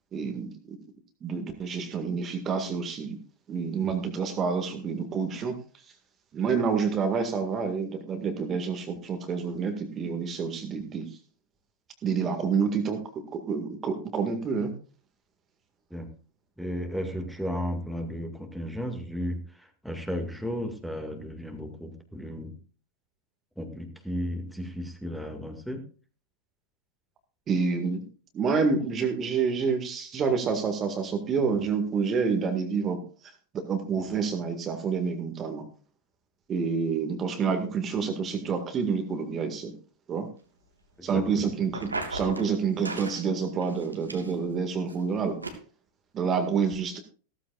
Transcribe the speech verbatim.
et de, de gestion inefficace et aussi le manque de transparence ou de corruption. Moi, là où je travaille, ça va, et les gens sont, sont très honnêtes et puis on essaie aussi d'aider la communauté tant, comme, comme on peut. Hein. Yeah. Et est-ce que tu as un plan de contingence vu à chaque jour, ça devient beaucoup plus compliqué, difficile à avancer? Et moi, si jamais ça, ça, ça, ça s'empire, j'ai un projet d'aller vivre en province en Haïti, à Fort-des-Nègres notamment. Et parce que l'agriculture, c'est un secteur clé de l'économie haïtienne. Ça représente une, ça représente une grande partie des emplois dans de, de, de, de, des zones rurales, de l'agro-industrie.